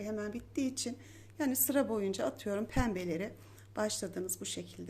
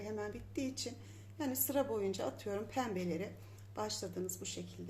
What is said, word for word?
Hemen bittiği için yani sıra boyunca atıyorum pembeleri. Başladığımız bu şekilde.